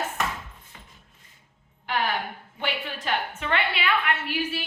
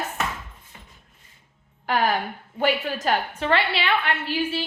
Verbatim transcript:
um, weight for the tug. So right now I'm using